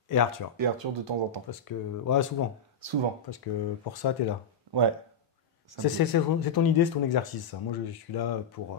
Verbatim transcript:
Et Arthur. Et Arthur de temps en temps. Parce que, ouais, souvent. Souvent. Parce que pour ça, tu es là. Ouais. C'est ton idée, c'est ton exercice, ça. Moi, je suis là pour